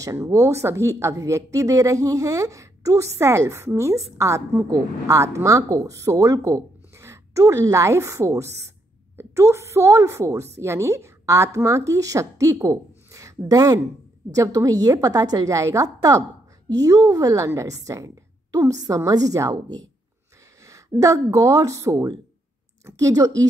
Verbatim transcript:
वो सभी अभिव्यक्ति दे रही हैं टू सेल्फ मीन्स आत्म को, आत्मा को, सोल को, to life force, to soul force यानी आत्मा की शक्ति को। देन जब तुम्हें ये पता चल जाएगा तब यू विल अंडरस्टैंड, तुम समझ जाओगे। द गॉड सोल कि जो